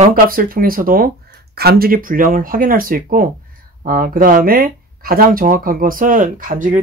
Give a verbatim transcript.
다음 값을 통해서도 감지기 분량을 확인할 수 있고, 아, 그 다음에 가장 정확한 것은 감지기를